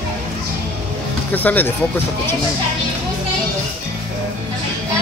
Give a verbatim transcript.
¿Qué sale de foco esta cochinada?